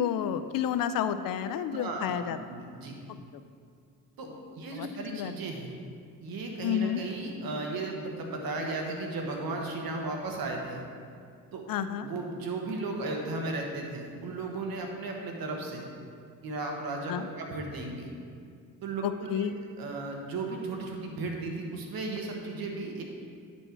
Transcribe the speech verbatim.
वो खिलौना सा होता है ना जो हाँ, खाया हाँ। जाता है। जी। Okay, okay. तो ये जो बहुत सारी अच्छी बात चीज़ें है। हैं, ये हुँ, कहीं न हुँ। कहीं अ, ये मतलब बताया गया था कि जब भगवान श्री राम वापस आए थे, तो हाँ, हाँ। वो जो भी लोग अयोध्या में रहते थे, उन लोगों ने अपने-अपने तरफ से कि आप राजा को हाँ, क्या भेंट देंगे? तो लोगों ओके। ने अ, जो भी छोटी-छोटी भेंट दी थी, उसमें ये सब चीज़ें भी